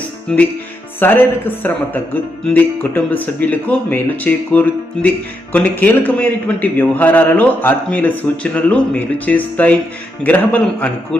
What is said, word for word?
కలిగిస్తుంది, శారీరక శ్రమ తగ్గుతుంది, కుటుంబ సభ్యులకు మేలు చేకూరుతుంది. కొన్ని కీలకమైనటువంటి వ్యవహారాలలో ఆత్మీయుల సూచనలు మేలు చేస్తాయి. గ్రహబలం అనుకూల